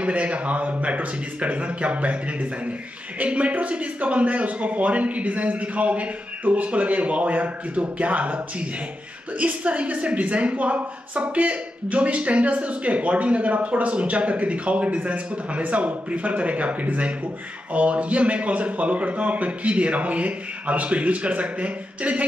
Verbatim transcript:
में रहेगा हाँ मेट्रो सिटीज का डिजाइन क्या बेहतरीन डिजाइन है। एक मेट्रो सिटीज का बंदा है, उसको फॉरेन की डिजाइन दिखाओगे तो उसको लगे वाओ यार ये तो क्या अलग चीज है। तो इस तरीके से डिजाइन को आप सबके जो भी स्टैंडर्ड्स है उसके अकॉर्डिंग अगर आप थोड़ा सा ऊंचा करके दिखाओगे डिजाइन को तो हमेशा वो प्रीफर करेंगे आपके डिजाइन को। और ये मैं कॉन्सेप्ट फॉलो करता हूँ, आपको की दे रहा हूँ, ये आप इसको यूज कर सकते हैं। चलिए।